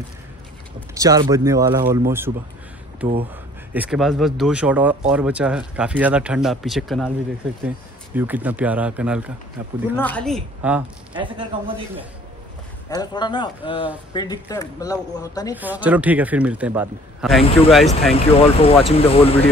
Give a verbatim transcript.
अब चार बजने वाला है ऑलमोस्ट सुबह। तो इसके बाद बस दो शॉट और, और बचा है। काफ़ी ज़्यादा ठंडा, पीछे कनाल भी देख सकते हैं, व्यू कितना प्यारा है कनाल का, आपको दिखा। अली हाँ ऐसे कर कहूँगा, देख ले ऐसा थोड़ा ना पेट दिखता है, मतलब होता नहीं थोड़ा। चलो ठीक है, फिर मिलते हैं बाद में। Thank you guys, thank you all for watching the whole video.